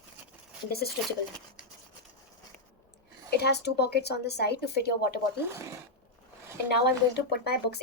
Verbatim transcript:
This is stretchable. It has two pockets on the side to fit your water bottle. And now I'm going to put my books